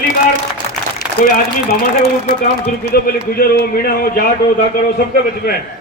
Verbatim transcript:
पहली बार कोई आदमी भामाशाह के रूप में काम शुरू किया, बोले गुजर हो, मीणा हो, जाट हो, धाकड़ हो, सबके बच में